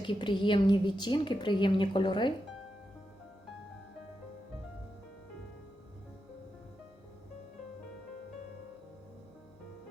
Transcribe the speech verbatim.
Такі приємні відтінки, приємні кольори.